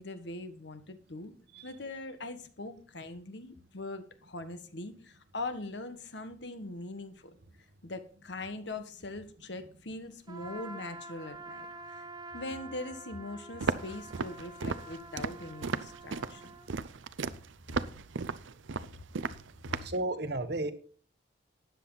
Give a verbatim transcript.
the way I wanted to, whether I spoke kindly, worked honestly, or learned something meaningful. The kind of self check feels more natural at night when there is emotional space to reflect without any distraction. So, in a way,